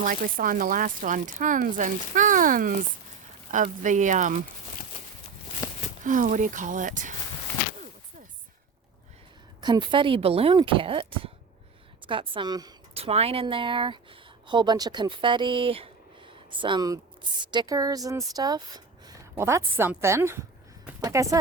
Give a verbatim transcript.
like we saw in the last one, tons and tons of the, um, oh, what do you call it? Ooh, what's this? Confetti balloon kit. It's got some twine in there, a whole bunch of confetti, some stickers and stuff. Well, that's something. Like I said,